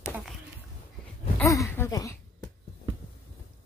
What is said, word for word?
Okay. Uh, okay.